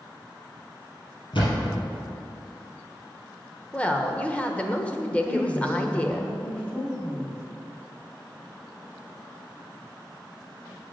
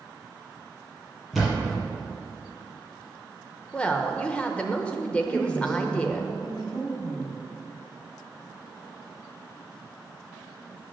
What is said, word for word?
Well, you have the most ridiculous idea.